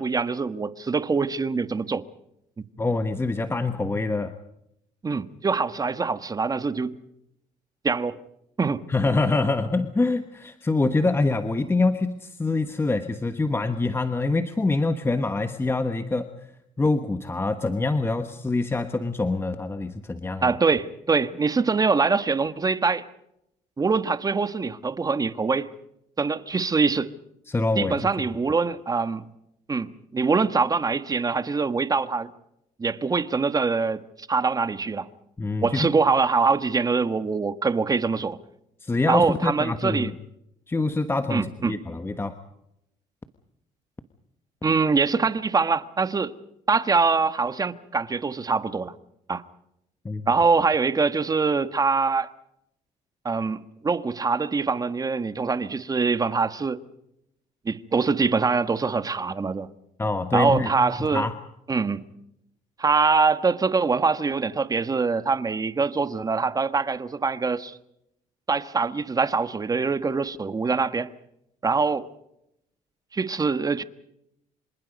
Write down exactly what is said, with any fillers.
不一样，就是我吃的口味其实没有这么重。嗯、哦，你是比较淡口味的。嗯，就好吃还是好吃啦，但是就这样咯。所以我觉得，哎呀，我一定要去吃一次嘞。其实就蛮遗憾的，因为出名了全马来西亚的一个肉骨茶，怎样都要试一下正宗的，它到底是怎样啊？对对，你是真的有来到雪隆这一带，无论它最后是你合不合你口味，真的去试一试。是咯。基本上你无论嗯嗯，你无论找到哪一间呢，它其实味道它也不会真的真的差到哪里去了。嗯，我吃过好了好好几间都是，我我我可我可以这么说。只要然后他们这里就是大同小异好了，味道。嗯，也是看地方了，但是大家好像感觉都是差不多了啊。嗯、然后还有一个就是它，嗯，肉骨茶的地方呢，因为你通常你去吃的地方，它是你都是基本上都是喝茶的嘛，是吧？哦，对。然后它是，嗯。它的这个文化是有点特别，是它每一个桌子呢，它大大概都是放一个在烧一直在烧水的一个热水壶在那边，然后去吃呃去